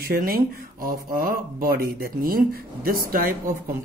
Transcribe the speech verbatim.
functioning of a body. That means this type of